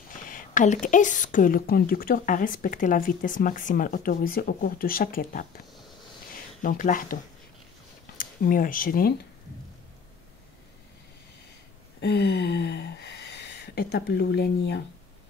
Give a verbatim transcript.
Est-ce que le conducteur a respecté la vitesse maximale autorisée au cours de chaque étape? Donc là, مية وعشرين. Euh, étape الأولانية